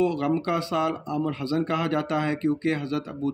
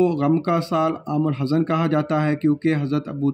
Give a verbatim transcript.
गम का साल आमुल हज़न कहा जाता है क्योंकि हज़रत अबू